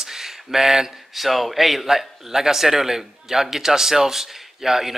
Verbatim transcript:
man. So hey, like like I said earlier, y'all get yourselves, y'all you know.